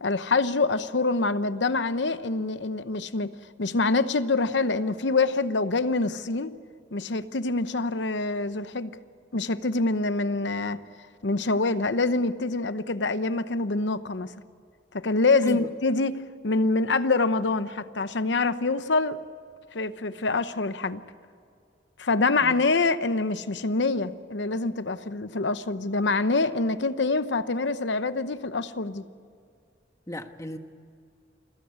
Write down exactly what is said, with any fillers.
الحج اشهر معلومات، ده معناه ان ان مش مش معناه تشدوا الرحال، لان في واحد لو جاي من الصين مش هيبتدي من شهر ذو الحجه، مش هيبتدي من من من شوال، لازم يبتدي من قبل كده، ايام ما كانوا بالناقه مثلا، فكان لازم يبتدي من من قبل رمضان حتى عشان يعرف يوصل في في, في اشهر الحج. فده معناه ان مش مش النيه اللي لازم تبقى في في الاشهر دي، ده معناه انك انت ينفع تمارس العباده دي في الاشهر دي. لا